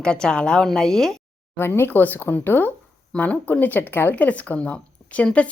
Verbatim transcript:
ఇంకా చాలా ఉన్నాయి. ఇవన్నీ కోసుకుంటూ మనం కొన్ని చిట్కాలు తెలుసుకుందాం. చింత